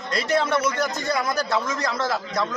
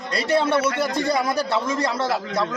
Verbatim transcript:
এইটাই আমরা বলতে চাচ্ছি যে আমাদের ডাব্লিউবি আমরা